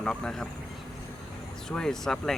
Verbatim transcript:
น็อกนะครับช่วยซับแรง